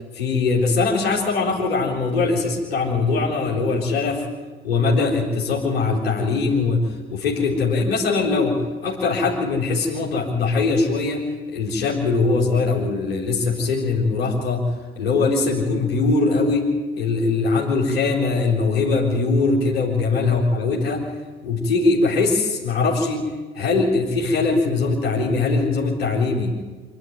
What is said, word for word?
في بس انا مش عايز طبعا اخرج عن الموضوع الاساسي بتاع موضوعنا اللي هو الشغف ومدى اتساقه مع التعليم و- وفكره تبقى مثلا لو اكتر حد بنحس ان هو ض- ضحيه شويه، الشاب اللي هو صغير او اللي لسه في سن المراهقه، اللي هو لسه بيكون بيور قوي، ال- اللي عنده الخامه الموهبه بيور كده وبجمالها وحلاوتها، وبتيجي بحس معرفش هل في خلل في النظام التعليمي، هل النظام التعليمي